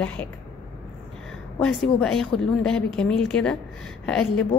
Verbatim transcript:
حاجه، وهسيبه بقى ياخد لون ذهبي جميل كده. هقلبه